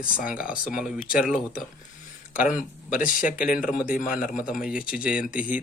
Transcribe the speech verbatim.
सांगा असं मला विचारलं होतं, कारण बऱ्याचशा कॅलेंडरमध्ये मा नर्मदा मैयाची जयंती ही